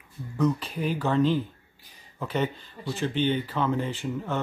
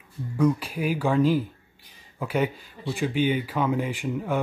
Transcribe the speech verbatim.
bouquet garni, okay, which would be a combination of